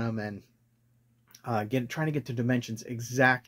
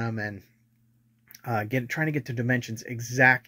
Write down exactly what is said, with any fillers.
them and uh, get trying to get the dimensions exact